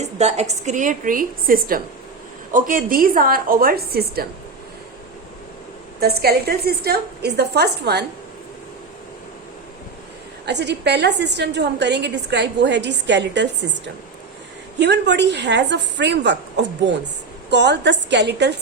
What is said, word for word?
the excretory system. Okay, these are our system. The skeletal system is the first one. अच्छा जी, पहला system जो हम करेंगे describe वो है जी skeletal system. Human body has a framework of bones called the skeletal